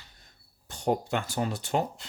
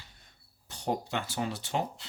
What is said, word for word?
pop that on the top.